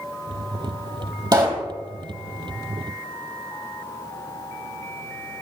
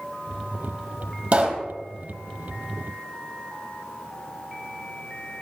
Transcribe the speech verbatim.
(no speech)